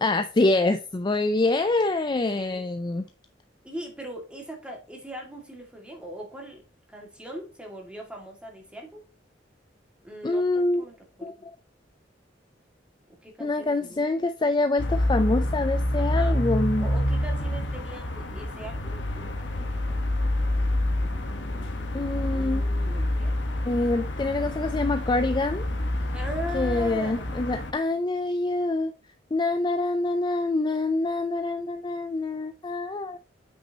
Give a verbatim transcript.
Así es, muy bien. Y, pero esa, ca- ese álbum sí le fue bien. ¿O, o cuál canción se volvió famosa de ese álbum? No tanto Mm, me recuerdo. ¿Qué una canciones tenía? canción que se haya vuelto famosa de ese Ajá. ¿O, álbum. o qué canciones tenían ese álbum? Mm, eh, tiene una canción que se llama Cardigan, que Ah, es la I knew you, na na na na na na na na na na na.